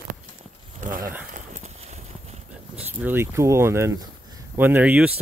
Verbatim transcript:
Uh, it's really cool. And then when they're used to